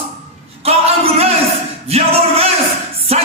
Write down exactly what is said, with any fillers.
Quand un goumès vient dans le